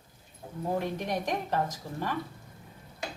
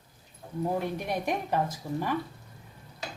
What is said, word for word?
మూడింటిని అయితే కాల్చుకుందాం.